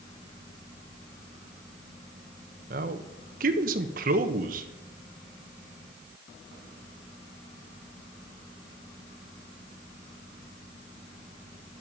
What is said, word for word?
Now, giving some clues.